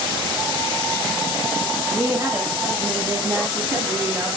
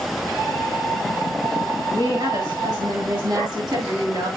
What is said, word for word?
We had a family with nasty cat, you know.